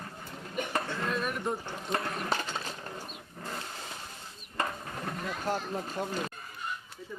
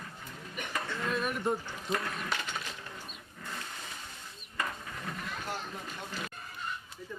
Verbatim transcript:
दो दो खाद ना खाद